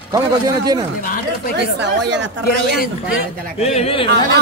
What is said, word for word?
¿Cómo cocina china? Esa olla la está rayando. Mire, mire.